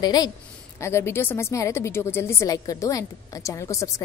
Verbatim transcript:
Right. अगर video समझ में आ रहा है तो वीडियो को जल्दी से लाइक कर दो एंड चैनल को सब्सक्राइब